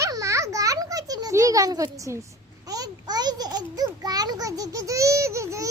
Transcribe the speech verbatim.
মা গান করছিস? কি গান করছিস? ওই যে একটু গান করছি, কিছুই কিছুই